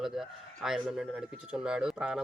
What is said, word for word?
ఆయన నన్ను నడిపించుచున్నాడు. ప్రాణం